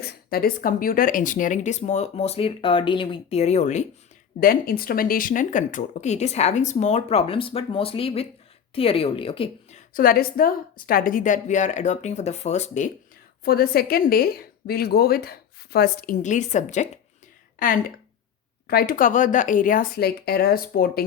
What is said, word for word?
that is computer engineering. It is more, mostly uh, dealing with theory only. Then instrumentation and control. Okay, it is having small problems, but mostly with theory only. Okay, so that is the strategy that we are adopting for the first day. For the second day, we will go with first English subject and try to cover the areas like error spotting,